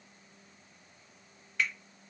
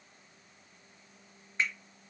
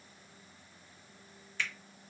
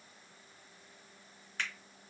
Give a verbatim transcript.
(no speech)